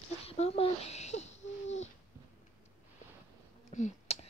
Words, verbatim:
Bye bye.